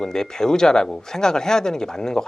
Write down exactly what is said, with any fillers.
내 배우자라고 생각을 해야 되는 게 맞는 것 같아요.